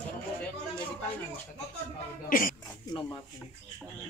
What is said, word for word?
No mames.